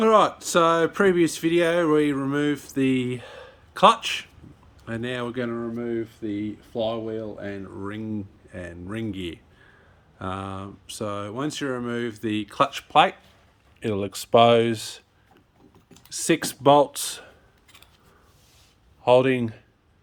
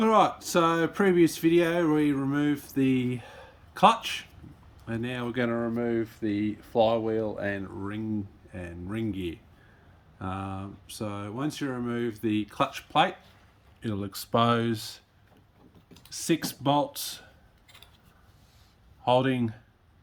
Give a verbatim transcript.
Alright, so previous video we removed the clutch and now we're going to remove the flywheel and ring and ring gear. Um, so once you remove the clutch plate, it'll expose six bolts holding